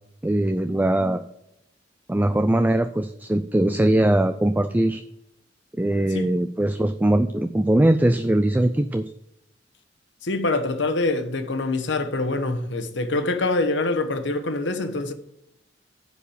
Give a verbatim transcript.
Eh, la, la mejor manera pues se- sería compartir Sí, eh, pues los compo- componentes, realizar equipos. sí, para tratar de, de economizar, pero bueno, este, creo que acaba de llegar el repartidor con el D E S, entonces